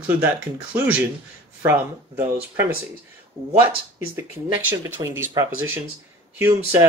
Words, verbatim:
conclude that conclusion from those premises. What is the connection between these propositions? Hume says